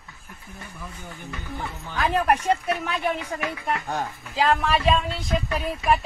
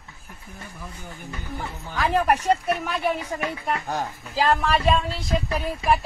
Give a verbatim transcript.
आणि शेतकरी माझ्यावनी सगळे इतका त्या माझ्यावनी शेतकरी इतका